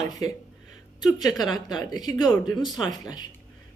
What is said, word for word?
harfi. Türkçe karakterdeki gördüğümüz harfler.